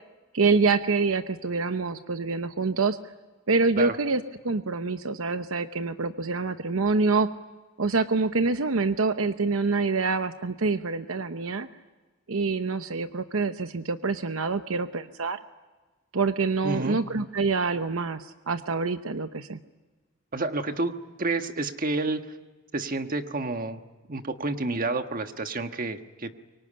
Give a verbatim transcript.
que él ya quería que estuviéramos, pues, viviendo juntos, pero yo Claro. quería este compromiso, ¿sabes? O sea, de que me propusiera matrimonio, o sea, como que en ese momento él tenía una idea bastante diferente a la mía y no sé, yo creo que se sintió presionado, quiero pensar, porque no no Ujú. creo que haya algo más, hasta ahorita, es lo que sé. O sea, lo que tú crees es que él se siente como un poco intimidado por la situación que que